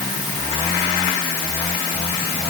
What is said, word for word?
(no speech)